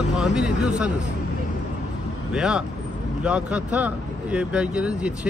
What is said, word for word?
tahmin ediyorsanız veya mülakata e, belgeleriniz yetişecek